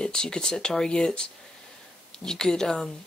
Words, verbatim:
You could set targets. You could um,